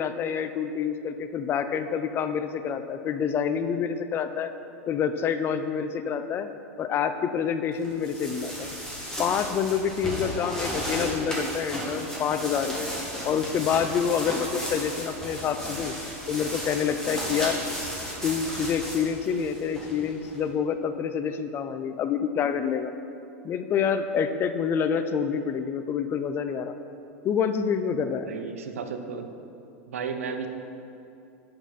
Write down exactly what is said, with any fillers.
आता है AI tool पे यूज करके, फिर बैक एंड का भी काम मेरे से कराता है, फिर डिजाइनिंग भी मेरे से कराता है, फिर वेबसाइट लॉन्च भी मेरे से कराता है और ऐप की प्रेजेंटेशन भी मेरे से मिलाता है। पाँच बंदों की टीम का काम एक अकेला बंदा करता है इंटर्न पाँच हज़ार में, और उसके बाद भी वो अगर मैं कुछ सजेशन अपने हिसाब से दूँ तो मेरे को कहने लगता है कि यार तू तुझे एक्सपीरियंस ही नहीं है, तेरा एक्सपीरियंस जब होगा तब तेरे सजेशन काम आएंगे, अभी तू क्या कर लेगा। मेरे तो यार एडटेक मुझे लग रहा है छोड़नी पड़ेगी, मेरे को बिल्कुल मज़ा नहीं आ रहा। तू कौन सी फील्ड में कर रहा है? इस हिसाब से तो भाई मैं भी